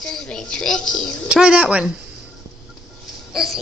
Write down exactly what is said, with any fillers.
This is very tricky. Try that one.